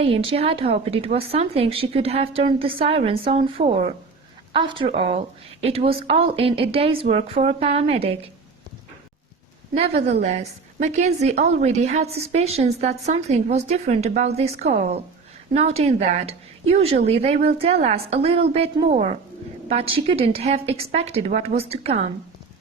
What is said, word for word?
and she had hoped it was something she could have turned the sirens on for. After all, it was all in a day's work for a paramedic. Nevertheless, Mackenzie already had suspicions that something was different about this call. Not in that, usually they will tell us a little bit more, but she couldn't have expected what was to come.